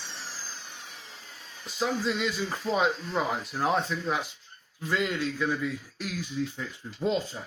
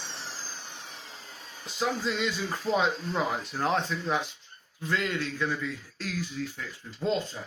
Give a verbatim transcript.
something isn't quite right, and I think that's really going to be easily fixed with water.